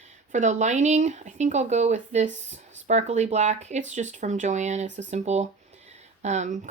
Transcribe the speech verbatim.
For the lining, I think I'll go with this sparkly black. It's just from Joann. It's a simple um,